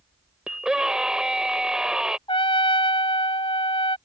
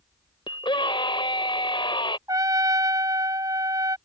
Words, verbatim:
(no speech)